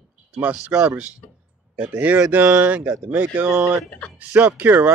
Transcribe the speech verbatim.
to my subscribers. Got the hair done, got the makeup on. Self-care, right?